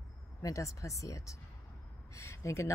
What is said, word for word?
wenn das passiert. Denn genau